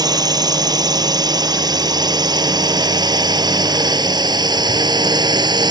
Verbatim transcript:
(no speech)